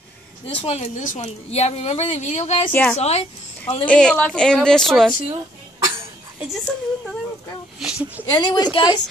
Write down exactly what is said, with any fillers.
This one and this one. Yeah, remember the video, guys? Yeah. You saw it? On Living it, the Life of Grandpa Part two. I just saw Living the Life of Grandpa. Anyways, guys,